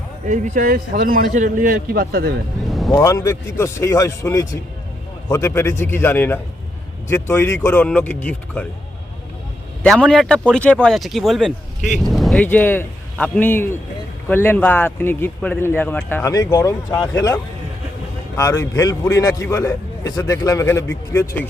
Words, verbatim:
এই বিষয়ে সাধারণ মানুষের কি বার্তা দেবেন? মহান ব্যক্তি তো সেই হয় শুনেছি, হতে পেরেছি কি জানি না, যে তৈরি করে অন্যকে গিফট করে, তেমনই একটা পরিচয় পাওয়া যাচ্ছে। কি বলবেন? কি এই যে আপনি করলেন বা তিনি গিফট করে দিলেন এরকম একটা? আমি গরম চা খেলাম আর ওই ভেলপুরি না কি বলে এসে দেখলাম এখানে বিক্রি হচ্ছে,